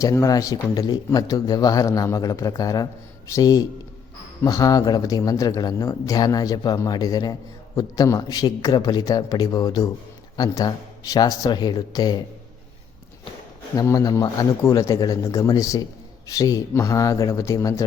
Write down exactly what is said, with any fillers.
ಜನ್ಮರಾಶಿ ಕುಂಡಲಿ ಮತ್ತು ವ್ಯವಹಾರ ನಾಮಗಳ ಪ್ರಕಾರ ಶ್ರೀ ಮಹಾಗಣಪತಿ ಮಂತ್ರಗಳನ್ನು ಧ್ಯಾನ ಜಪ ಮಾಡಿದರೆ ಉತ್ತಮ ಶೀಘ್ರ ಫಲಿತ ಪಡಿಬಹುದು ಅಂತ ಶಾಸ್ತ್ರ ಹೇಳುತ್ತೆ. ನಮ್ಮ ನಮ್ಮ ಅನುಕೂಲತೆಗಳನ್ನು ಗಮನಿಸಿ ಶ್ರೀ ಮಹಾಗಣಪತಿ ಮಂತ್ರ